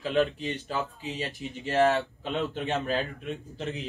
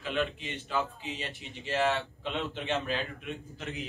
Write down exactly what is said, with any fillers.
colour की stuff की या छिज गया, कलर उतर गया, एम्ब्रॉयडरी उतर गई